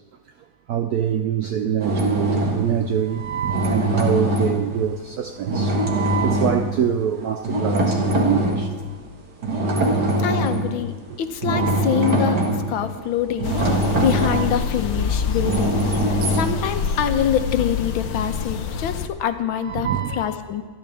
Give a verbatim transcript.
how they use imagery, imagery and how they build suspense. It's like two masterclass in animation. I agree. It's like seeing the scarf floating behind the finished building. Sometimes I will reread a passage just to admire the phrasing.